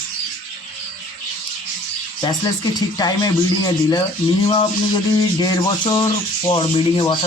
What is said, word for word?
ক্যাশলেসকে ঠিক টাইমে বিল্ডিংয়ে দিলে মিনিমাম আপনি যদি দেড় বছর পর বিল্ডিংয়ে বসা